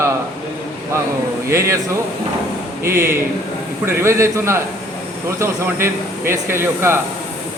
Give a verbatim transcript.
మాకు ఏరియర్స్ ఈ ఇప్పుడు రివైజ్ అవుతున్న two thousand seventeen pay scale యొక్క